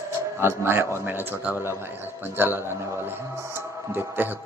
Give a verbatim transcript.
आज मैं और मेरा छोटा वाला भाई आज पंजा लगाने वाले हैं, देखते हैं